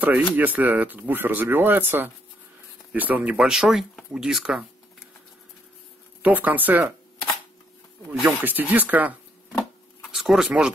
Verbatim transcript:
И если этот буфер забивается, если он небольшой у диска, то в конце емкости диска скорость может